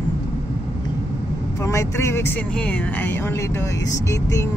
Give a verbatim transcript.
For my three weeks in here, I only do is eating